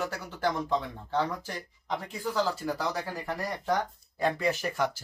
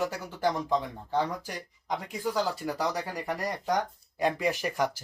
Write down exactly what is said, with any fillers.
কিন্তু তেমন পাবেন না, কারণ হচ্ছে আপনি কিছু চালাচ্ছেন না, তাও দেখেন এখানে একটা অ্যাম্পিয়ার সে খাচ্ছে।